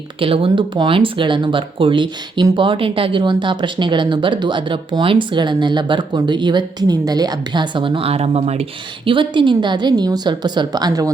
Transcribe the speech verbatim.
ಕೆಲವೊಂದು ಪಾಯಿಂಟ್ಸ್ಗಳನ್ನು ಬರ್ಕೊಳ್ಳಿ. ಇಂಪಾರ್ಟೆಂಟ್ ಆಗಿರುವಂತಹ ಪ್ರಶ್ನೆಗಳನ್ನು ಬರೆದು ಅದರ ಪಾಯಿಂಟ್ಸ್ಗಳನ್ನೆಲ್ಲ ಬರ್ಕೊಂಡು ಇವತ್ತಿನಿಂದಲೇ ಅಭ್ಯಾಸವನ್ನು ಆರಂಭ ಮಾಡಿ. ಇವತ್ತಿನಿಂದಾದರೆ ನೀವು ಸ್ವಲ್ಪ ಸ್ವಲ್ಪ ಅಂದರೆ